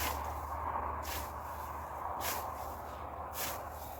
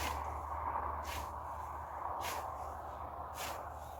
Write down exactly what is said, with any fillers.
(no speech)